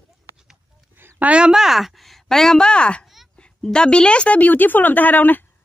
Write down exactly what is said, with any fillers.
Marigamba, Marigamba, the village the beautiful of the Harone.